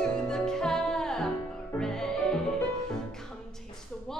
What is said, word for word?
the cabaret. Come taste the wine.